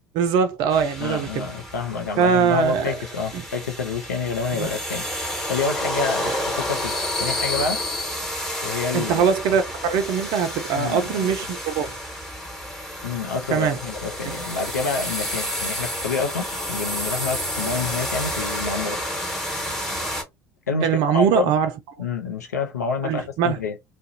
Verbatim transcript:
بالظبط اه يعني انا انا كده. أنا فاهمك ف عامة، ما هو فاكس اه فاكس الروت يعني غالبا هيبقى الاسباني. فدي اول حاجة تفكر فيها. تاني حاجة بقى وهي انت ال خلاص كده استقريت ان انت هتبقى مم. قطر مش ميكروباص مم، قطر بقى كمان. ميكروباص يعني. بعد كده بقى المكان، يعني احنا في الطبيعة اصلا بنروح نقعد في المايه هناك يعني في العمارة. كان المشكلة في المعمورة اه المعمورة. اعرف المعمورة. مم، المشكلة في المعمورة انها قول في لي اخر مالها. اسكندرية.